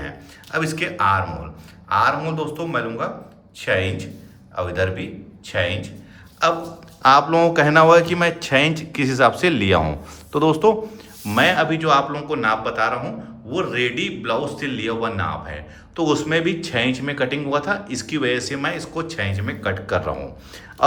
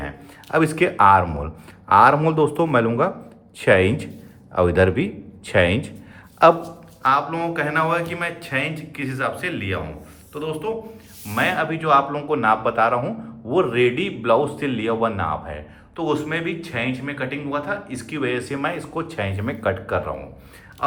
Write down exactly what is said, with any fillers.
हैं। अब इसके आर मोल, आर मोल दोस्तों मैं लूँगा छः इंच और इधर भी छः इंच। अब आप लोगों को कहना होगा कि मैं छः इंच किस हिसाब से लिया हूँ, तो दोस्तों मैं अभी जो आप लोगों को नाप बता रहा हूँ वो रेडी ब्लाउज से लिया हुआ नाप है, तो उसमें भी छः इंच में कटिंग हुआ था, इसकी वजह से मैं इसको छः इंच में कट कर रहा हूँ।